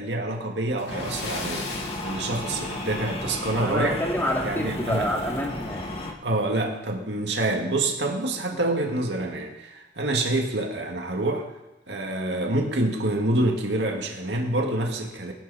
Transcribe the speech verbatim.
ليه علاقه بيا او هيأثر على الشخص اللي اداني التذكره انا واقف بتكلم على يعني السيفتي بقى على الامان. اه لا طب مش عارف بص طب بص حتى وجهة نظر انا يعني انا شايف لا انا هروح آه ممكن تكون المدن الكبيره مش امان برضو نفس الكلام